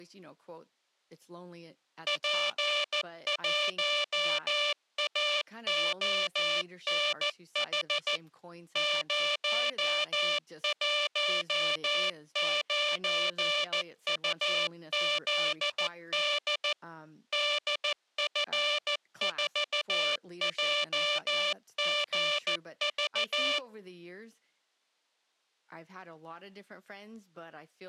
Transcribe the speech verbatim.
you know, quote, it's lonely at the top. But I think that kind of loneliness and leadership are two sides of the same coin sometimes. So part of that, I think, just is what it is. But I know Elizabeth Elliot said once loneliness is a required um, uh, class for leadership. And I thought, yeah, that's, that's kind of true. But I think over the years, I've had a lot of different friends, but I feel